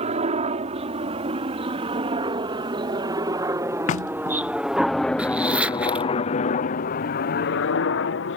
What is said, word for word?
(no speech)